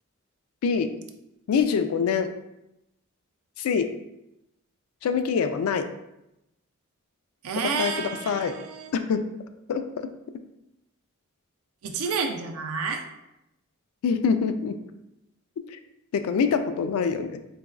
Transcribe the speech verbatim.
B、にじゅうごねん。C、賞味期限はない。えお答えください。ー、いちねんじゃない？てか見たことないよね。